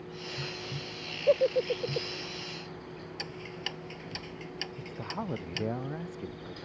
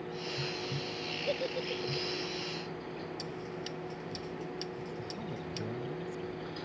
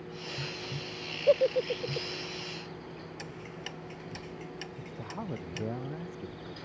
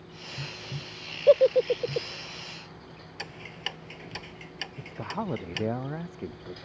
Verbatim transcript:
It's a holiday day, all right.